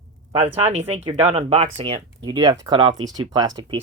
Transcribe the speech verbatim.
By the time you think you're done unboxing it, you do have to cut off these two plastic pieces.